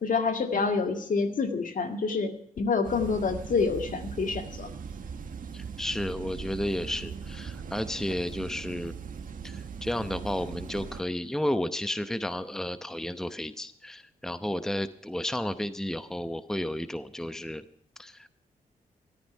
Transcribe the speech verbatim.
我觉得还是比较有一些自主权，就是你会有更多的自由权可以选择。是，我觉得也是，而且就是这样的话，我们就可以，因为我其实非常呃讨厌坐飞机，然后我在我上了飞机以后，我会有一种就是